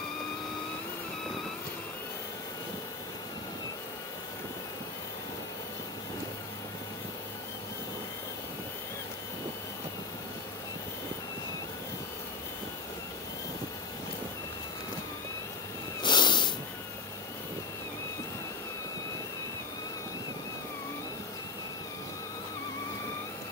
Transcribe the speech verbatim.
(no speech)